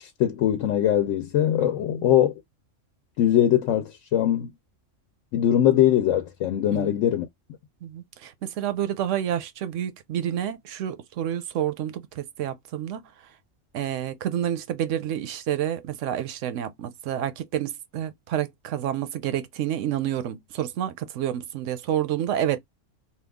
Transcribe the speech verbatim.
şiddet boyutuna geldiyse e, o, o düzeyde tartışacağım bir durumda değiliz artık, yani döner giderim. Hı hı. Mesela böyle daha yaşça büyük birine şu soruyu sorduğumda, bu testi yaptığımda, eee, kadınların işte belirli işleri, mesela ev işlerini yapması, erkeklerin ise para kazanması gerektiğine inanıyorum sorusuna katılıyor musun diye sorduğumda evet